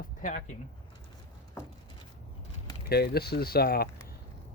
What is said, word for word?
Packing. Okay, this is uh,